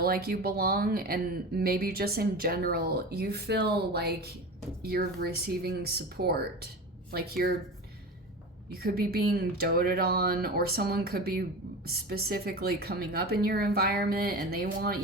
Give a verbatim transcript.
like you belong, and maybe just in general, you feel like you're receiving support. Like you're, you could be being doted on, or someone could be specifically coming up in your environment and they want